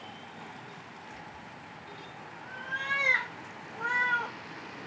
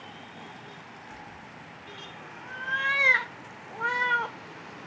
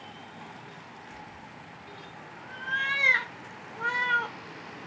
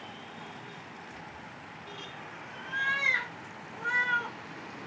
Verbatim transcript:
(no speech)